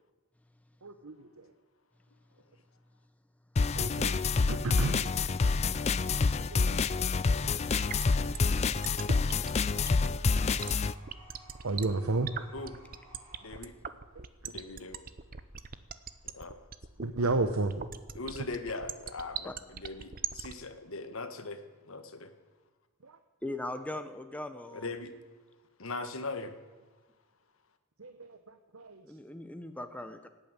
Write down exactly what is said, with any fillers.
Oh, you on the phone? Who? Davey. Davey, Davey. Uh, Y'all were phone. It was a Davey. Ah, Davey. See, not today. Not today. You know, gun or gun or. Davey. Nah, she not here. Any, any, any background.